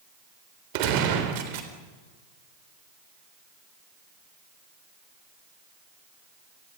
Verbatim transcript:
(no speech)